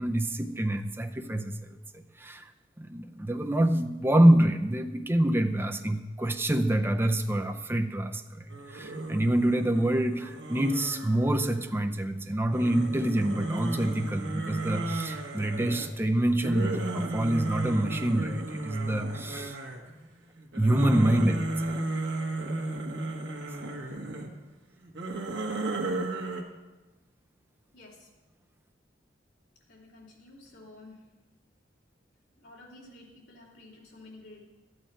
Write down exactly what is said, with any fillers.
discipline and sacrifices, I would say. And they were not born great, they became great by asking questions that others were afraid to ask, right? And even today, the world needs more such minds, I would say, not only intelligent but also ethical, because the greatest invention of all is not a machine, right? It is the human mind, I would say. Yes, let me continue. So, all of these great people have created so many great